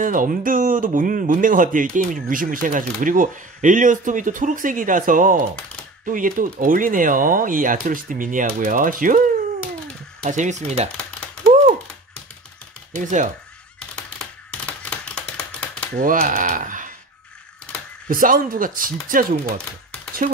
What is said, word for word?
엄두도 못, 못 낸 것 같아요. 이 게임이 좀 무시무시해가지고. 그리고 에일리언 스톰이 또 초록색이라서 또 이게 또 어울리네요. 이 아트로시티 미니하고요. 슝! 아, 재밌습니다. 후! 재밌어요. 우와. 그 사운드가 진짜 좋은 것 같아요.